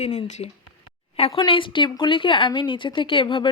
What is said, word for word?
তিন ইঞ্চি। এখন এই স্ট্রিপগুলিকে আমি নিচে থেকে এভাবে